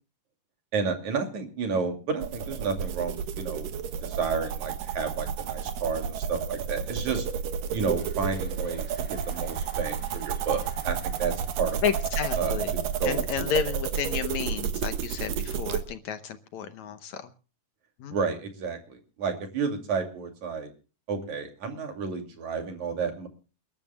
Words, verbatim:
And I and I think, you know but I think there's nothing wrong with, you know, desiring, like, to have, like, the nice cars and stuff like that. It's just, you know, finding ways to get the most bang for your buck. I think that's part of, uh, Exactly, the and goal. and living within your means, like you said before, I think that's important also. Mhm. Right, exactly. Like, if you're the type where it's like, "Okay, I'm not really driving all that mu"